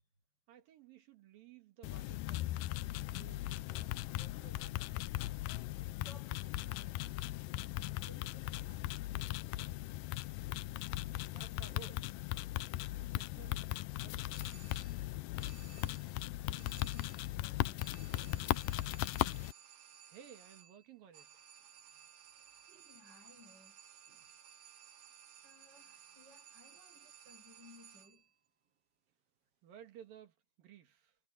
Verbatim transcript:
I think we should leave the working parents to choose what work for them and stop demanding independence from them. That's the hope. System must change, but individuals must change. Hey, I am working on it. Yeah, I know. Uh, yeah, I was just consuming the soul. Well deserved grief.